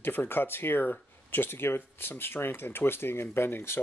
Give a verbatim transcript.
different cuts here just to give it some strength and twisting and bending. So